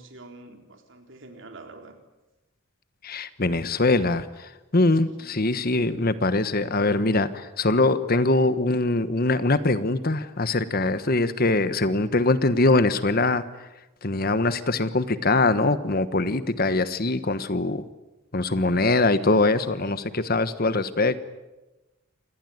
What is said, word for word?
opción bastante genial, la verdad. Venezuela. Mm, sí, sí, me parece. A ver, mira, solo tengo un- una, una pregunta acerca de esto y es que, según tengo entendido, Venezuela tenía una situación complicada, ¿no? Como política y así, con su, con su moneda y todo eso. No, no sé qué sabes tú al respecto.